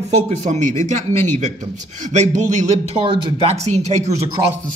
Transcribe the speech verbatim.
focus on me. They've got many victims. They bully libtards and vaccine takers across the